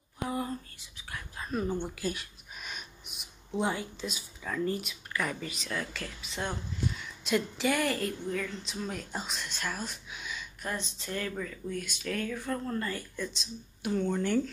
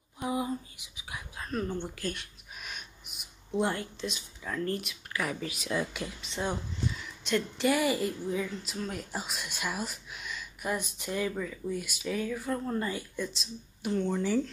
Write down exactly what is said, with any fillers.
Follow me, subscribe, turn on notifications, like this video. I need subscribers. Okay, so today we're in somebody else's house because today we stayed here for one night. It's the morning.